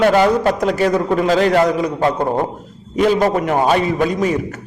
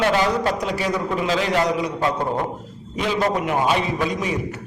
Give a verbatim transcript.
அதாவது பத்துல கேது இருக்கக்கூடிய நிறைய ஜாதகங்களுக்கு பார்க்குறோம், இயல்பா கொஞ்சம் ஆயுள் வலிமை இருக்கு.